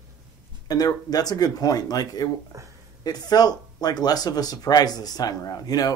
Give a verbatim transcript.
And there, that's a good point. Like it, it felt like less of a surprise this time around. You know,